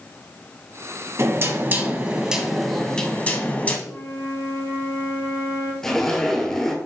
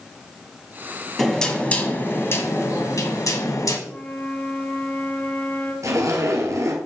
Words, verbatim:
(no speech)